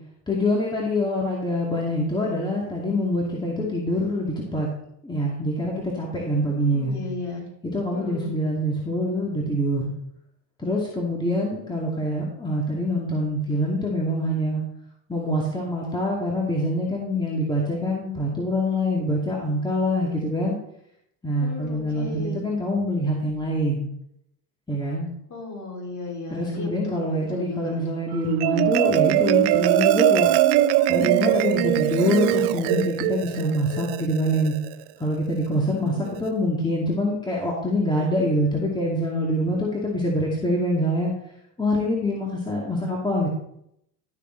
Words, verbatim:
Tujuannya tadi olahraga banyak itu adalah tadi membuat kita itu tidur lebih cepat, ya. Jadi karena kita capek kan paginya Mmm, ya. iya iya. Itu kamu jam Mhm. sembilan, jam sepuluh tuh udah tidur. Terus kemudian kalau kayak, eee, tadi nonton film tuh memang hanya memuaskan mata karena biasanya kan yang dibaca kan peraturan lah, yang dibaca angka lah gitu kan. Nah, kalau Mmm, dengan oke. nonton itu kan kamu melihat yang lain, ya kan? Oh, iya iya. Terus Iya, kemudian betul kalau ya betul tadi, juga. kalau misalnya di rumah itu, ya itu senangnya juga kayak kalau di rumah tadi bisa tidur, terus kemudian kayak kita bisa masak gitu kan yang kalau kita di kosan masak itu mungkin, cuman kayak waktunya nggak ada gitu. Tapi kayak misalnya kalau di rumah tuh kita bisa bereksperimen misalnya, "Wah, hari ini bikin makasa masak apa?"